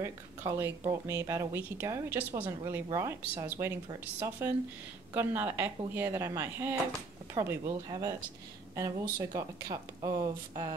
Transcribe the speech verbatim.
work colleague brought me about a week ago. It just wasn't really ripe, so I was waiting for it to soften. Got another apple here that I might have. I probably will have it. And I've also got a cup of uh,